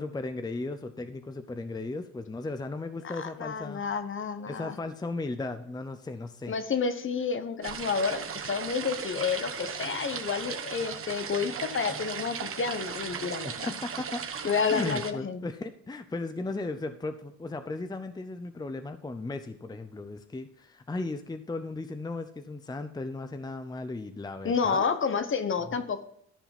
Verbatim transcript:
súper engreídos o técnicos súper engreídos, pues no sé, o sea, no me gusta esa Nada, falsa, nada, nada, esa nada. falsa humildad. No, no sé, no sé. Messi, Messi es un gran jugador, está muy decidido, lo que sea, igual este, egoísta para tener más cristiano, no, mentira, no. Yo voy a hablar mal de la Pues, gente. pues es que no sé, o sea, pro- o sea, precisamente ese es mi problema con Messi, por ejemplo, es que, ay, es que todo el mundo dice, no, es que es un santo, él no hace nada malo, y la verdad, No, ¿cómo así? No, tampoco.